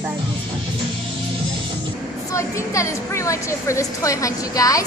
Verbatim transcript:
So I think that is pretty much it for this toy hunt, you guys.